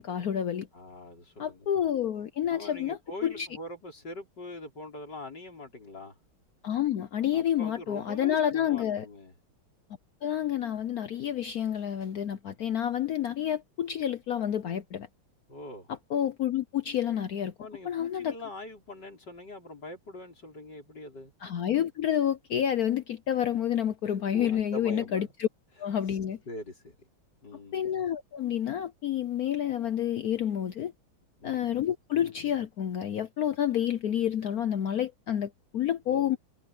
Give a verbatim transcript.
காலோட வலி. ஆ அது சொல்லுங்க. அப்போ ஆமா, என்னாச்சு நீங்க அப்டின்னா கோயிலுக்கு குச்சி போறப்ப செருப்பு இது போன்றதெல்லாம் அணிய மாட்டீங்களா? ஆமா. அணியவே அப்ப வந்து மாட்டோம். ரொம்பவே அதனால தான் சிரமமா அங்க இருக்குமே! அப்பதாங்க நான் வந்து நெறைய விஷயங்கள வந்து நான் பார்த்தேன். நான் வந்து நெறைய பூச்சிகளுக்குலாம் வந்து பயப்படுவேன். ஓ! அப்போ புழு, பூச்சியெல்லாம் நெறைய அப்ப இருக்கும். நீங்க அப்ப நான் வந்து அந்த க பூச்சிகள்லாம் ஆய்வு பண்ணேன்னு சொன்னீங்க. அப்புறம் பயப்படுவேன்னு சொல்றீங்க. எப்படி அது? ஆய்வு பண்றது ஓகே. அது வந்து கிட்ட வரும்போது நமக்கு ஒரு ஓ! பயம் இல்ல. அந்த ஐயோ! என்ன பயமா? கடிச்சிருமோ அப்படின்னு. சரி, சரி. அப்ப ம். என்ன ஆகும் அப்டின்னா, அப்படி மேல வந்து ஏறும்போது, அ ம். ரொம்ப குளிர்ச்சியா இருக்குங்க. எவ்வளோ தான் வெயில் வெளிய இருந்தாலும், அந்த மலை அந்த உள்ள போகும்